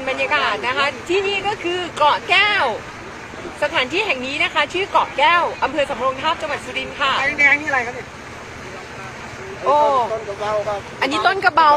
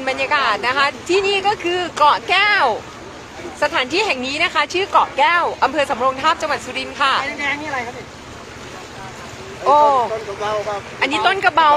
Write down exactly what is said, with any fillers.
บรรยากาศนะคะที่นี่ก็คือเกาะแก้วสถานที่แห่งนี้นะคะชื่อเกาะแก้วอำเภอสำโรงทาบจังหวัดสุรินทร์ค่ะแดงๆนี่อะไรครับโอ้อันนี้ต้นกระเบา